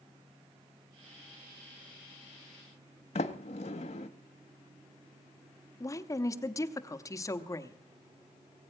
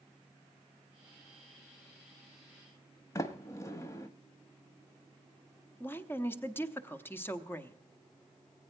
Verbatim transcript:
Why then is the difficulty so great?